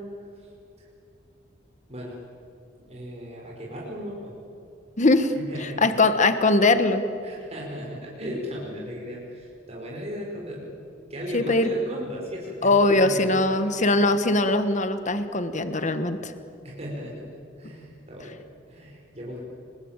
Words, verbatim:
Bueno, eh, a quemarlo nomás, po. A escon- a esconderlo. No, no te creo. Está buena la idea de esconderlo. Que Sí, alguien más te lo pedir. esconda, sí, eso, eso es lo Obvio, si mejor. no, si no, no, si no lo, no lo estás escondiendo realmente. Está bueno. Ya pues.